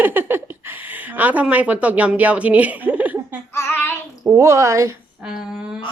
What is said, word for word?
เอาทำไมฝนตกหย่อมเดียวทีนี้โอ้ย